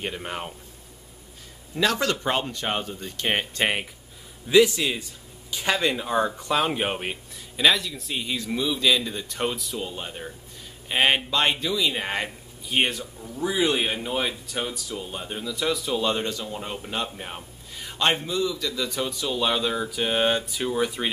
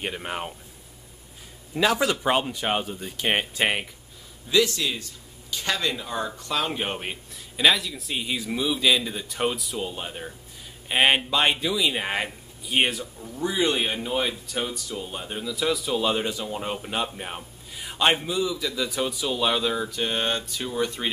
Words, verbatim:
get him out. Now for the problem child of the tank. This is Kevin, our clown goby, and as you can see, he's moved into the toadstool leather, and by doing that he has really annoyed the toadstool leather, and the toadstool leather doesn't want to open up now. I've moved the toadstool leather to two or three